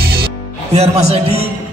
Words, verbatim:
Biar Mas Edi